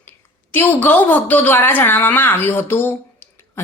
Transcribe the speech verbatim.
તેવું ગૌ ભક્તો દ્વારા જણાવવામાં આવ્યું હતું.